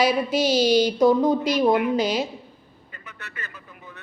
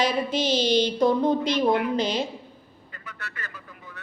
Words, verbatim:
ஆயிரத்தி தொண்ணூற்றி ஒன்று